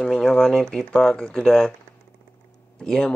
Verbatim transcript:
zmiňovaný pípák, kde je